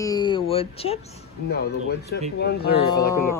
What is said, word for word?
The wood chips? No, the wood chip ones are like in the